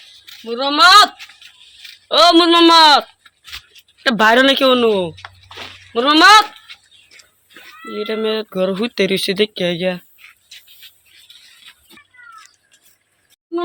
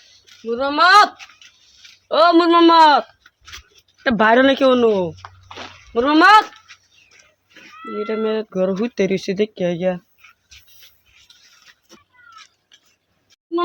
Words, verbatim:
নূর মোহাম্মদ, ও নূর মোহাম্মদ, এটা বাইরে নাকি অনু? নূর মোহাম্মদ, এটা মেয়ে ঘর হইতে রয়েছে দেখে গিয়া।